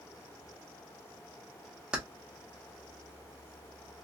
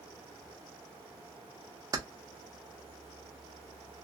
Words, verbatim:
(no speech)